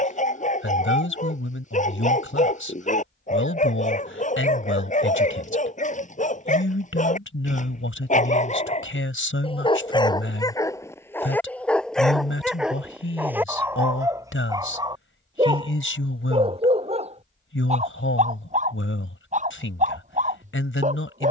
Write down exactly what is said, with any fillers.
and those were women of your class, well-born and well-educated. You don't know what it means to care so much for a man that, no matter what he is or does, he is your world, your whole world, Finger, and the not